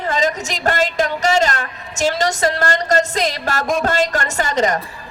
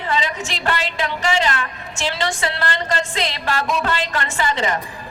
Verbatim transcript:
હરખજીભાઈ ટંકારા, જેમનું સન્માન કરશે બાબુભાઈ કણસાગરા.